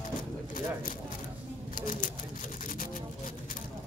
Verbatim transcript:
Yeah.